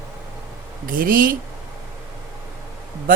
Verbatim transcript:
घिरी